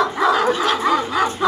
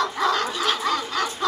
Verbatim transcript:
(no speech)